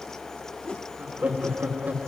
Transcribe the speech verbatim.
(no speech)